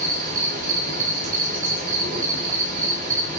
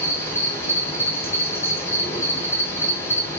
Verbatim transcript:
(no speech)